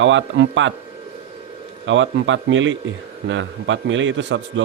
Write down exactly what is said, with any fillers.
kawat empat kawat empat mili. Nah, empat mili itu seratus dua